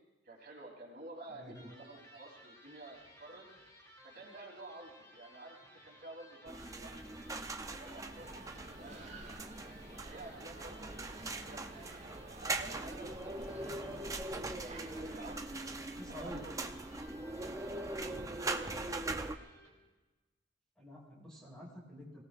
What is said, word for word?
كانت حلوه. كان هو بقى ابن ايوه. منتخب مصر والدنيا استقرت، فكان ده اللي هو عاوزه. يعني عارف انت كان فيها برضه فاهم الواحد يطلع حلو يعني. فيها افلام برضه كانت حلوه قوي. انا بص، انا عارفك ان انت